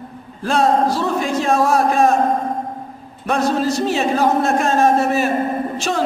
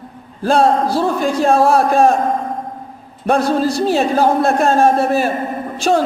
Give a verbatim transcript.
لا ظروفێکی ئاواکە بەرز و نزمیەک لە عوملەکانە دەبێت چۆن